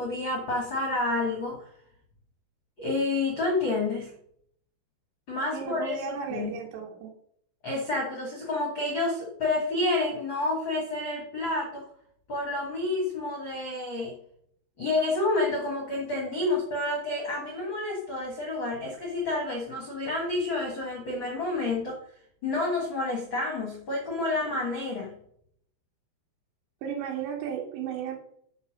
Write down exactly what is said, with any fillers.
podía pasar algo. Y tú entiendes, más Y no por eso. querían alguien que toque. Exacto, entonces como que ellos prefieren no ofrecer el plato por lo mismo de... Y en ese momento como que entendimos, pero lo que a mí me molestó de ese lugar es que si tal vez nos hubieran dicho eso en el primer momento, no nos molestamos, fue como la manera. Pero imagínate, imagínate